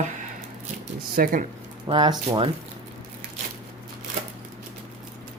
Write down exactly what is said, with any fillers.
second last one.